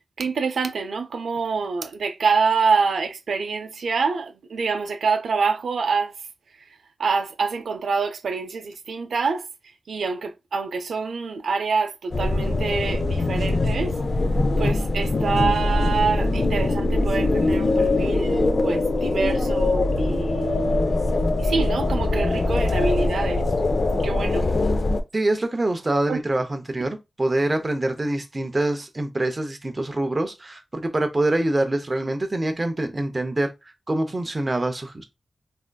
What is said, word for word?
Qué interesante, ¿no? Como de cada experiencia, digamos, de cada trabajo has, has, has encontrado experiencias distintas y aunque, aunque son áreas totalmente diferentes, pues está interesante poder tener un perfil pues diverso y, y sí, ¿no? Como que rico en habilidades. Qué bueno. Sí, es lo que me gustaba de mi trabajo anterior, poder aprender de distintas empresas, distintos rubros, porque para poder ayudarles realmente tenía que empe- entender cómo funcionaba su,